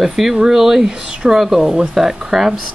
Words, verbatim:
If you really struggle with that crab